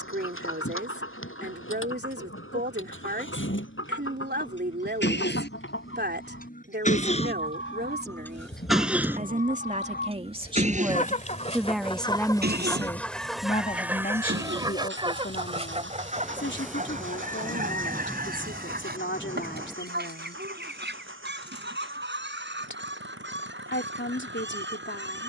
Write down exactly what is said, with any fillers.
greenhouses, and roses with golden hearts, and lovely lilies, but there was no Rosemary. As in this latter case, she would, for very solemnity's sake, never have mentioned the awful phenomenon, so she put away all knowledge of the secrets of larger lives than her own. I've come to bid you goodbye.